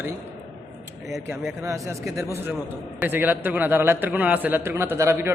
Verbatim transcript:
আর কি আমি এখানে আছি আজকে দেড় বছরের মতো। যারা লেত্তরকোনা যারা লেত্তরকোনা আছে লেত্তরকোনাতে যারা ভিডিও